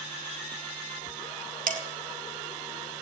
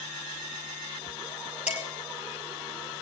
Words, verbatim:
(no speech)